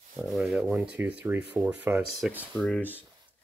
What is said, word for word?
All right, I got one, two, three, four, five, six screws.